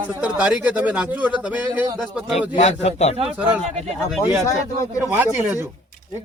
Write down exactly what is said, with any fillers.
સત્તર તારીખે તમે નાખજો એટલે તમે દસ પત્રનો સરળ વાંચી લેજો.